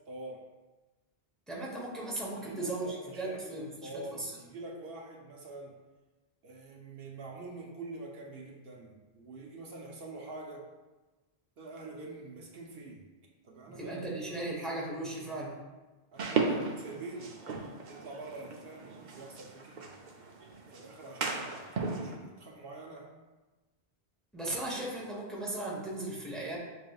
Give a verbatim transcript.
اه طب ما انت ممكن مثلا ممكن تزود جديدات في في شويه اه فصل. يجي لك واحد مثلا آه، من- معمول من كل مكان بيجيب دم، ويجي مثلا يحصل له حاجه، ده اهله جايين ماسكين فيك. طب انا تبقى انت اللي شايل الحاجه في الوش فعلا. انا مالي انتوا سايبيني اطلع بره نتخانق ويحصل ده كده، وفي الاخر عشان تخشوا تتخانقوا معايا انا. بس انا شايف ان انت ممكن مثلا تنزل في الايام